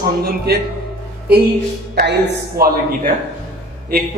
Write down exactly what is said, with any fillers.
চন্দনকে এই টাইলস কোয়ালিটিটা একটু